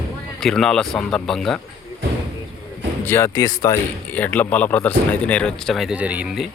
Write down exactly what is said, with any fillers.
తిరునాళ్ళ సందర్భంగా జాతీయ స్థాయి ఎడ్ల బల ప్రదర్శన అయితే నిర్వహించడం అయితే జరిగింది.